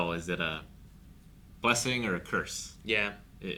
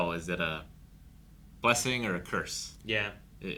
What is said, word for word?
is it a blessing or a curse? Yeah.